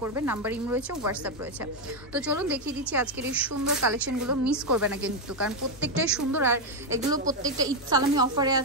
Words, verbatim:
করবেন। নাম্বার ইম রয়েছে, হোয়াটসঅ্যাপ রয়েছে। তো চলুন দেখিয়ে দিচ্ছি আজকের এই সুন্দর কালেকশনগুলো, মিস করবে না কিন্তু, কারণ প্রত্যেকটাই সুন্দর আর এগুলো প্রত্যেকটা ঈদ সালামি অফারে